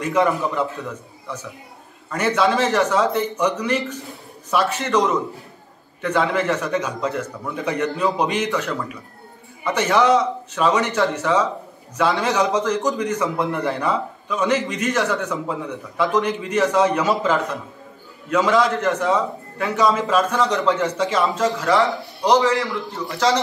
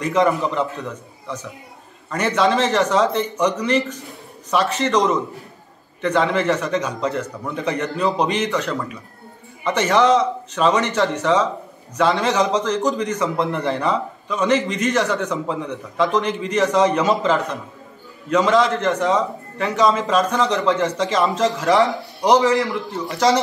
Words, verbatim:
अधिकार आमकां प्राप्त आसा आनी हे जानवें जे आसा ते अग्नीक साक्षी दवरून ते जानवें जे आसा ते घालपाचें आसता म्हणून ताका यज्ञोपवीत अशें म्हटलां। आतां ह्या श्रावणीच्या दिसा जानवें घालपाचो एकूच विधी संपन्न जायना तर अनेक विधी जे आसा ते संपन्न जाता। तातूंत एक विधी आसा यम प्रार्थना। यमराज जे आसा तांकां आमी प्रार्थना करपाची आसता की आमच्या घरान अवेळी मृत्यू अचानक